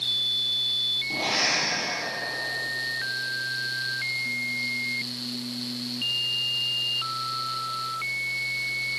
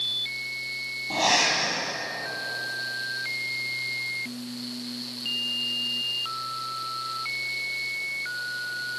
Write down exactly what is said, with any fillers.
(no speech)